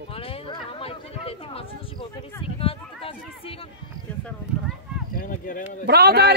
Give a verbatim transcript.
Male, ama i ti mačuži boteri signal, ti kažeš signal. Bravo, Dani!